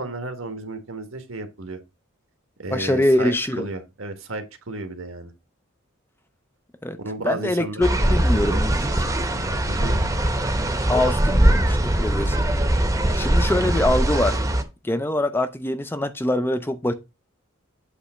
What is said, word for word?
Onlar her zaman bizim ülkemizde şey yapılıyor. Ee, Başarıya sahip erişiyor. çıkılıyor. Evet, sahip çıkılıyor bir de yani. Evet. Bunu Ben bazı de insanlar elektronik bilmiyorum. House dinliyorum işte progresif. Şimdi şöyle bir algı var. Genel olarak artık yeni sanatçılar böyle çok